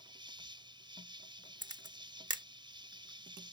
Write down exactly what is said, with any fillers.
(no speech)